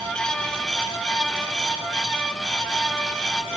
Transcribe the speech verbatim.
(no speech)